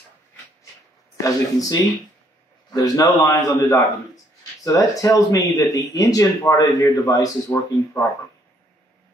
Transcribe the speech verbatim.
As we can see, there's no lines on the documents. So that tells me that the engine part of your device is working properly.